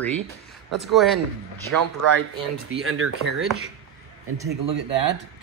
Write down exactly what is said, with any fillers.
Let's go ahead and jump right into the undercarriage and take a look at that.